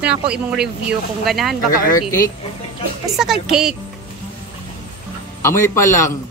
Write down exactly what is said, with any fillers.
Na ako imong review kung ganahan ba ka or dili. Basta kay cake. Amoy pa lang.